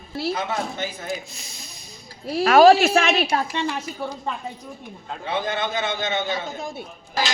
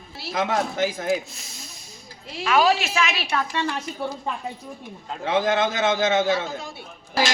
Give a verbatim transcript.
थांबा ताई साहेब. अहो ती साडी टाकताना अशी करून टाकायची होती ना. राहू द्या राहू द्या राहू द्या राहू द्या.